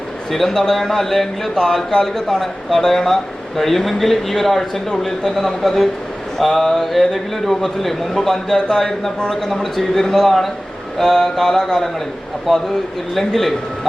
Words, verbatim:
സ്ഥിരം തടയണ അല്ലെങ്കിൽ താൽക്കാലിക തട തടയണ കഴിയുമെങ്കിൽ ഈ ഒരാഴ്ചൻ്റെ ഉള്ളിൽ തന്നെ നമുക്കത് ഏതെങ്കിലും രൂപത്തിൽ മുമ്പ് പഞ്ചായത്തായിരുന്നപ്പോഴൊക്കെ നമ്മൾ ചെയ്തിരുന്നതാണ് കാലാകാലങ്ങളിൽ. അപ്പോൾ അത് ഇല്ലെങ്കിൽ